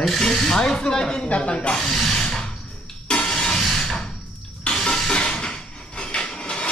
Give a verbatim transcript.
あいつだけになったんか。